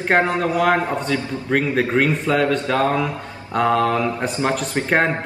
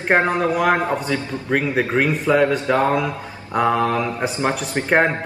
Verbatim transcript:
Can on the wine, obviously bring the green flavors down um, as much as we can.